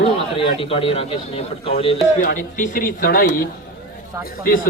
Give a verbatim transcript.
मात्र या ठिकाणी राकेशने फटकावलेली आणि तिसरी चढाई तीस